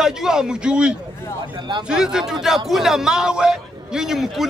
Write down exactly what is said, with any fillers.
Najua mjui. Sisi tutakula mawe, nyinyi mkule